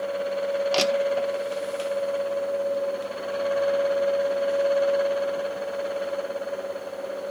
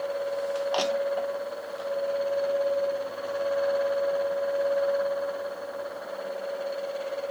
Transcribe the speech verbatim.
(no speech)